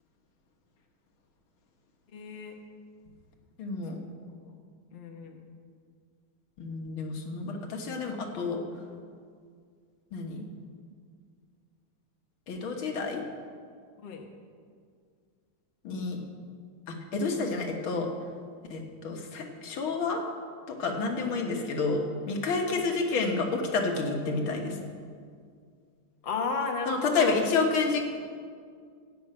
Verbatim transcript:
えでも、ー、うんうん、でもそのぐらい、私はでもあと、何江戸時代うん。はい。に、あ、江戸時代じゃない、えっと、えっと、さ昭和とか何でもいいんですけど、未解決事件が起きた時に行ってみたいです。ああ、なるその、例えばほど。いちおく円事